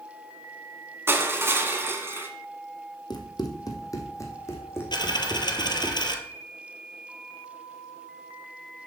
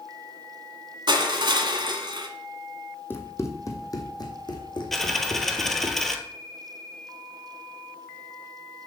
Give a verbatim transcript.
(no speech)